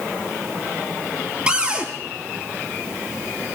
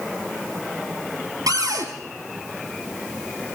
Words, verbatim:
(no speech)